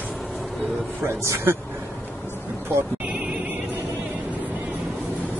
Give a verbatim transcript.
uh, friends. Important.